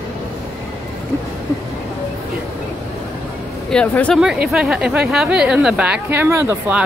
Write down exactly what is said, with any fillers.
Yeah, for some reason, if I ha if I have it in the back camera, the flash